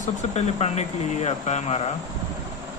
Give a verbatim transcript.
सबसे पहले पढ़ने के लिए आता है हमारा